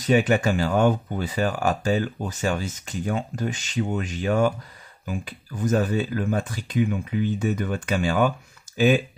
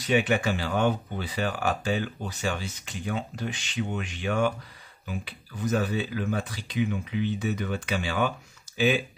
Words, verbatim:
Aussi avec la caméra, vous pouvez faire appel au service client de Shiwo J A. Donc vous avez le matricule, donc l'U I D de votre caméra, et